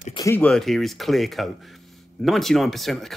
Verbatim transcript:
The key word here is clear coat. ninety-nine percent of the